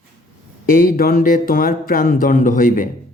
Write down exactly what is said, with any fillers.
এই দণ্ডে তোমার প্রাণদণ্ড হইবে।